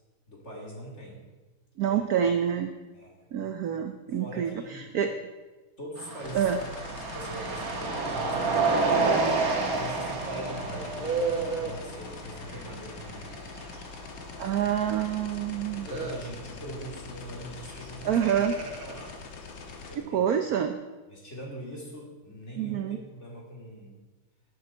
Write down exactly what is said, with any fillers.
do país não tem. Não tem, né? Aham, Fora incrível. que E- todos os países ah, Cada, cada lugar tem seu, seu sistema de, de ah, de, de produtos totalmente aham, diferentes. que coisa. Mas tirando isso, nenhum tem Uhum. problema com,